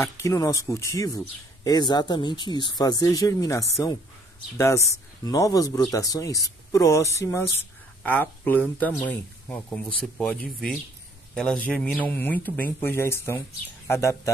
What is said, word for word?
aqui no nosso cultivo é exatamente isso, fazer germinação das novas brotações próximas à planta mãe. Ó, como você pode ver, elas germinam muito bem, pois já estão adaptadas